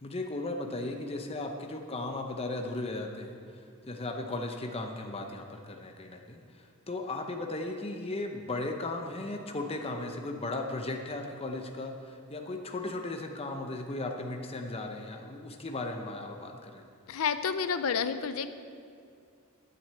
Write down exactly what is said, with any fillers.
मुझे एक और बात बताइए कि जैसे आपके जो काम आप बता रहे हैं अधूरे रह जाते हैं, जैसे आपके कॉलेज के काम की हम बात यहाँ पर कर रहे हैं कहीं न कहीं। तो आप ये बताइए कि ये बड़े काम हैं या छोटे काम हैं? जैसे कोई बड़ा प्रोजेक्ट है आपके कॉलेज का या कोई छोटे-छोटे जैसे काम होते हैं, जैसे कोई आपके मिड सेम जा रहे हैं या उसके बारे में बा आप बात कर रहे हैं? है तो मेरा बड़ा ही प्रोजेक्ट।